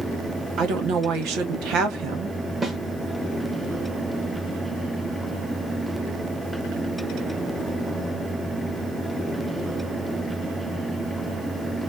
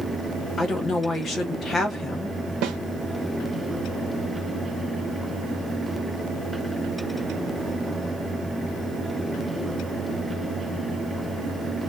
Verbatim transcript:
I don't know why you shouldn't have him.